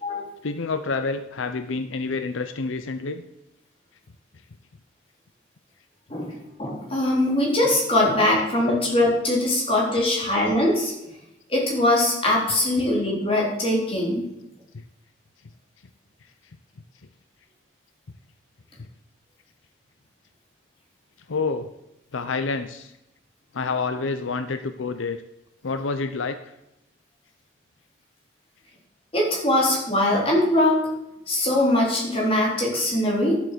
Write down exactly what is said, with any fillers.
Speaking of travel, have you been anywhere interesting recently? Um, we just got back from a trip to the Scottish Highlands. It was absolutely breathtaking. Oh, the Highlands. I have always wanted to go there. What was it like? It was wild and rock, so much dramatic scenery.